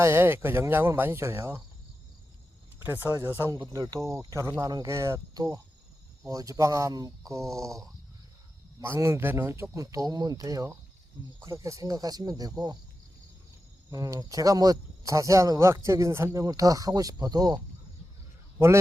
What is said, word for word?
에 그 영향을 많이 줘요. 그래서 여성분들도 결혼하는 게 또 어, 유방암 그 막는 데는 조금 도움은 돼요. 음, 그렇게 생각하시면 되고, 음, 제가 뭐 자세한 의학적인 설명을 더 하고 싶어도